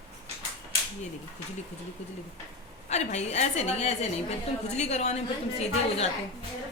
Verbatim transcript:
ये देखिए खुजली खुजली खुजली। अरे भाई ऐसे नहीं ऐसे नहीं, फिर तुम खुजली करवाने फिर तुम सीधे हो जाते।